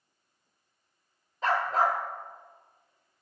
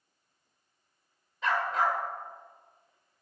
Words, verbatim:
(no speech)